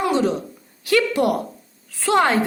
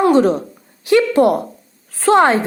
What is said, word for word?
Kanguru, hippo, su aygırı.